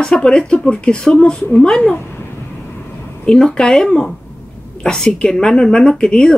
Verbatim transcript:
pasa por esto porque somos humanos y nos caemos. Así que hermanos, hermanos queridos,